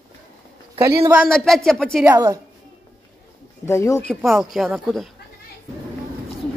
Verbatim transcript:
Калина Ивановна, опять тебя потеряла. Да елки-палки, она куда?